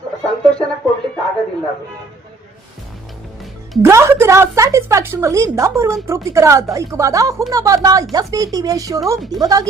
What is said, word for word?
ಸಂತೋಷನ ಕೊಡ್ಲಿಕ್ಕೆ ಆಗೋದಿಲ್ಲ. ಅದು ಗ್ರಾಹಕರ ಸ್ಯಾಟಿಸ್ಫ್ಯಾಕ್ಷನ್ ನಲ್ಲಿ number one ತೃಪ್ತಿಕರ ದೈಹಿಕವಾದ ಹುಮ್ನಾಬಾದ್ನ S V TVS showroom ನಿಮಗಾಗಿ